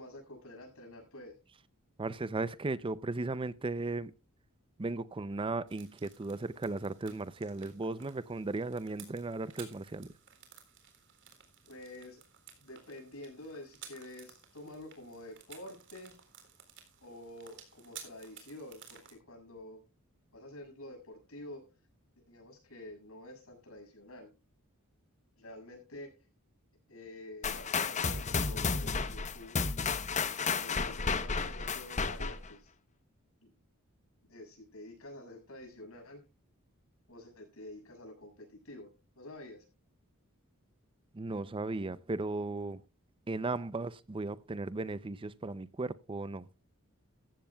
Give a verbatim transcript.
¿Vas a poder entrenar, pues? Parce, sabes que yo precisamente vengo con una inquietud acerca de las artes marciales. ¿Vos me recomendarías a mí entrenar artes marciales? Pues dependiendo de si quieres tomarlo como deporte o como tradición, porque cuando vas a hacer lo deportivo, digamos que no es tan tradicional. Realmente eh, de si te dedicas a ser tradicional o si te, te dedicas a lo competitivo. ¿No sabías? No sabía, pero en ambas voy a obtener beneficios para mi cuerpo o no.